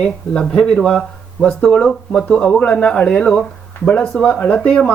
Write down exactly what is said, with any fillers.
ಲಭ್ಯವಿರುವ ವಸ್ತುಗಳು ಮತ್ತು ಅವುಗಳನ್ನು ಅಳೆಯಲು ಬಳಸುವ ಅಳತೆಯ